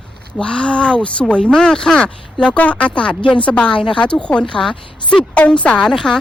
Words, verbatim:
ว้าวสวยมากค่ะแล้วก็อากาศเย็นสบายนะคะทุกคนคะสิบองศานะคะ